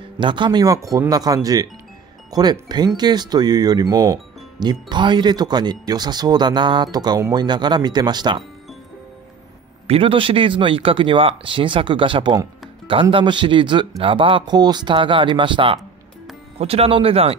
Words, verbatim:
中身はこんな感じ。これペンケースというよりもニッパー入れとかに良さそうだなとか思いながら見てました。ビルドシリーズの一角には新作ガシャポンガンダムシリーズラバーコースターがありました。こちらのお値段